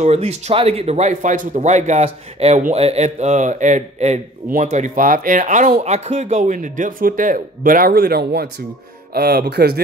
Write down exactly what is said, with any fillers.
or at least try to get the right fights with the right guys at at uh, at at one thirty-five. And I don't, I could go into depth with that, but I really don't want to uh, because then